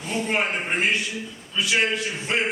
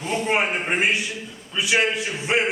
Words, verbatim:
блокування приміщень, включаючи вивезення